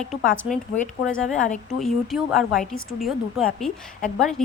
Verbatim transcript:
একটু পাঁচ minute wait করে যাবে আর একটু ইউটিউব আর ওয়াইটি স্টুডিও দুটো অ্যাপই একবার